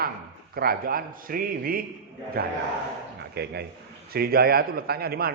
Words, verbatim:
Kerajaan Sriwijaya. Nah, kayak Sriwijaya itu letaknya di mana?